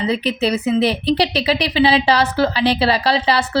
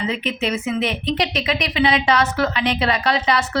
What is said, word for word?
అందరికీ తెలిసిందే. ఇంకా టికెట్ ఫినాలే టాస్క్లు అనేక రకాల టాస్క్లు